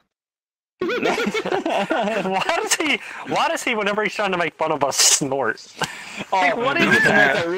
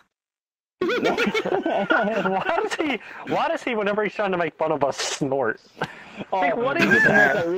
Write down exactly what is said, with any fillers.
Why does he? Why does he? Whenever he's trying to make fun of us, snort? Like, what is that?